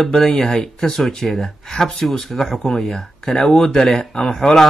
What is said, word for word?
badan yahay ka soo jeeda xabsigu iskaga xukumaya kan awoodda leh ama xoolaha